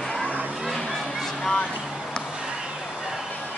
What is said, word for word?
Not.